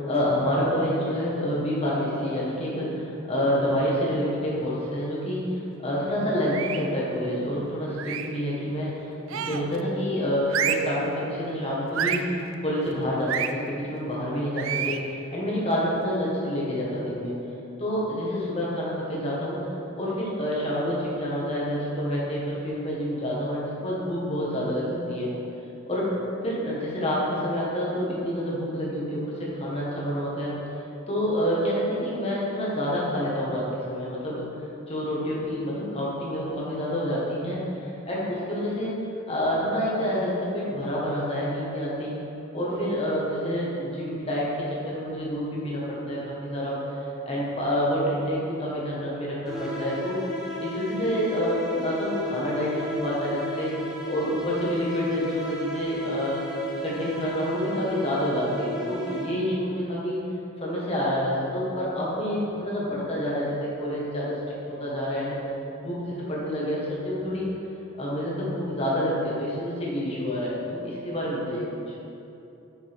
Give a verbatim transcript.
अ, हमारा कॉलेज जो है अ, बी फार्मेसी यानी कि एक अ, दवाइयों से रिलेटेड एक कोर्सेज़ है जो कि अ, थोड़ा-सा लेंथी चलता है कॉलेज और थोड़ा स्ट्रिक्ट भी है कि मैं जैसे होता है ना कि अ, सुबह स्टार्ट होता है तो सीधा शाम को ही कॉलेज से बाहर जाते हैं, घर के बीच में हम बाहर भी नहीं जा सकते एंड मेरी एक आदत है ना लंच नहीं लेके जाता दिन में। तो जैसे सुबह खाना खा के जाता हूँ और फिर अ, शाम को जिम जाना होता है, लंच कम रहते हैं पर फिर भी मैं जिम जाता हूँ एंड उसके बाद भूख बहुत ज़्यादा लग जाती है। और फिर अ, जैसे रात का समय आता है तो इतनी ज़्यादा भूख लगी होती है, ऊपर से खाना अच्छा बना होता है। तो अ, क्या रहता है कि मैं थोड़ा ज़्यादा खा लेता हूँ रात के समय मतलब जो रोटियों की मतलब काउंटिंग है वो काफ़ी ज़्यादा हो जाती है एंड उसकी वज़ह से अ, थोड़ा एक ऐसा लगता है पेट भरा-भरा सा है, नींद नहीं आती और फिर अ, जैसे जिम डाइट के चक्कर में मुझे दूध भी पीना पड़ता है काफ़ी सारा एंड प वाटर इनटेक भी काफ़ी ध्यान रख के रखना पड़ता है। तो इस वज़ह से अ, ना तो खाना डाइजेस्ट हो पाता है ढंग से और ऊपर से मेरी वेट जो मैं जिसे अ, कंटेन कर रहा हूँ वो भी काफ़ी ज़्यादा हो जाती है। तो ये इश्यू मुझे काफ़ी समय से आ रहा है वैसे तो, पर अब ये थोड़ा-सा बढ़ता जा रहा है जैसे कॉलेज ज़्यादा स्ट्रिक्ट होता जा रहा है एंड धूप जैसे पड़ने लगी है, अब सर्दियों में थोड़ी अ, मुझे लगता है भूख ज़्यादा लगती है, तो इस वज़ह से ये इश्यू आ रहा है। तो इसके बारे में बताइए कुछ?